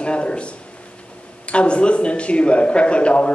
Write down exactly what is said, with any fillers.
and others. I was listening to uh, Creflo Dollar